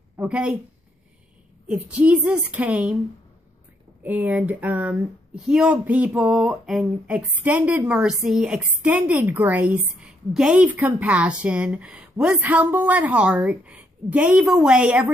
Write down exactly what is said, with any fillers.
Okay? If Jesus came and um, healed people and extended mercy, extended grace, gave compassion, was humble at heart, gave away every